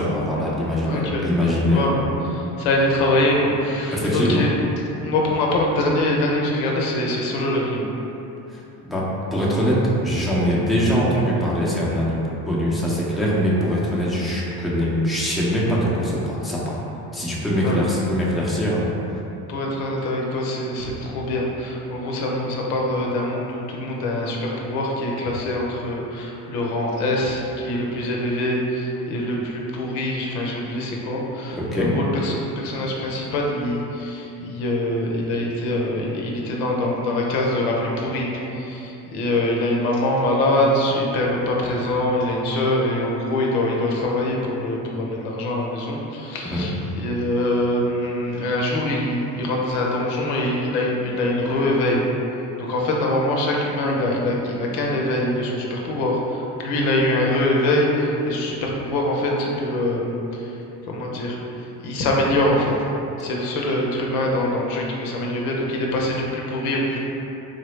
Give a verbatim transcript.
On va parler de l'imaginaire. Ok, l'imaginaire. bah, ça a été travaillé, quoi. Ok. Effectivement. Moi, pour ma part, le dernier, dernier que j'ai regardé, c'est c'est Solo Leveling. Bah, pour être honnête, j'en ai déjà entendu parler, c'est un anime connu, ça c'est clair, mais pour être honnête, je connais, je sais même pas de quoi ça parle. Ça parle. Si tu peux Bah, m'éclaircir, m'éclaircir, pour être honnête avec toi, c'est c'est trop bien. En gros, ça, ça parle d'un monde où tout le monde a un super pouvoir qui est classé entre le rang S, qui est le plus élevé, et le plus pourri, enfin j'ai oublié c'est quoi. ok. Et en gros, le perso- personnage principal, il, il, euh, il a été, euh, il était dans, dans, dans la case la plus pourrie. Et euh, il a une maman malade, super pas présent, il a une sœur, et en gros, il doit, il doit travailler pour, euh, pour amener de l'argent à la maison. Et euh, un jour, il, il rentre dans un donjon et il a, une- il a une re-éveil. Donc en fait, normalement, chaque humain, il a, il a, il a qu'un éveil de son super pouvoir. Lui, il a eu un re-éveil, et son super pouvoir, en fait, c'est que, euh, comment dire, il s'améliore, en fait. C'est le seul être humain dans, dans le jeu qui peut s'améliorer, donc il est passé du plus pourri au plus